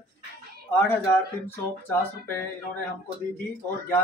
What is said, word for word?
आठ हजार तीन सौ पचास रुपये इन्होंने हमको दी थी और ग्यारह